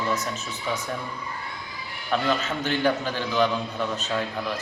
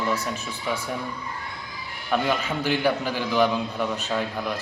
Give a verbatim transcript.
ভালো আছেন, সুস্থ আছেন। আমি আলহামদুলিল্লাহ আপনাদের দোয়া এবং ভালোবাসায় ভালো আছি।